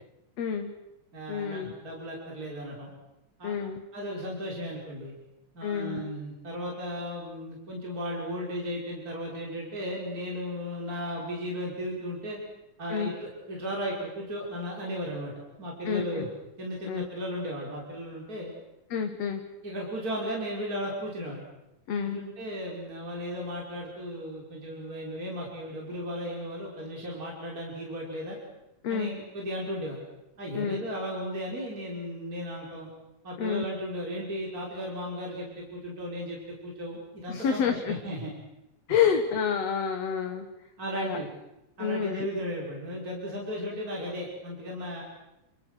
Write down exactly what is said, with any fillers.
డబ్బులు అక్కర్లేదు అనడం, అదొక సంతోషం అనుకోండి. తర్వాత కొంచెం వాళ్ళు ఓల్డేజ్ అయిపోయిన తర్వాత ఏంటంటే నేను నా బిజీలో తిరుగుతుంటే ఇటు రారా ఇక్కడ కూర్చో అన్న అనేవారు అనమాట. మా పిల్లలు చిన్న చిన్న పిల్లలు ఉండేవాళ్ళు. మా పిల్లలు ఉంటే ఇక్కడ కూర్చోవాలిగా నేను వీళ్ళు అలా కూర్చునేవాడు. కూర్చుంటే వాళ్ళు ఏదో మాట్లాడుతూ కొంచెం నువ్వే మాకు డబ్బులు ఇవ్వాలా ఏమేవాళ్ళు పది నిమిషాలు మాట్లాడడానికి ఇవ్వట్లేదా అని కొద్దిగా అంటుండేవారు. అయ్యో లేదు అలా ఉంది అని నేను నేను అంటాం. మా పిల్లలు అంటుండేవారు ఏంటి తాతగారు మామగారు చెప్తే కూర్చుంటావు నేను చెప్తే కూర్చోవు ఇదంతా ఆ! ఆ! ఆ! అలాంటి అలాంటి హ్మ్. జరుగుతున్నాయి. పెద్ద సంతోషం అంటే నాకు అదే అంతకన్నా